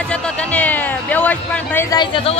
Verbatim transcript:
છે તો તેને બેહોશ પણ થઈ જાય છે.